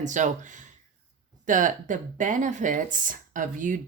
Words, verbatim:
And so the the benefits of you